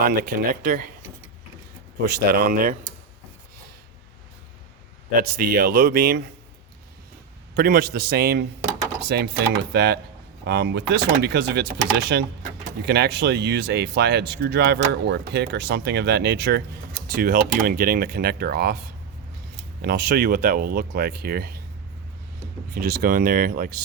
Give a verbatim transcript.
on the connector. Push that on there. That's the uh, low beam. Pretty much the same, same thing with that. Um, with this one, because of its position, you can actually use a flathead screwdriver or a pick or something of that nature to help you in getting the connector off. And I'll show you what that will look like here. You can just go in there like so.